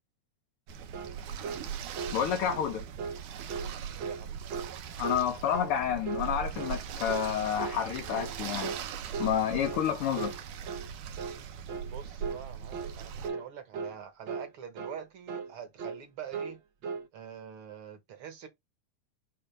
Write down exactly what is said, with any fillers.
بقول لك يا حوده، انا بصراحه جعان وانا عارف انك آه، حريف اكل يعني. ما ايه كلك نظر؟ بص بقى يا معلم، انا ممكن اقول لك على على اكله دلوقتي هتخليك بقى ايه، آه تحس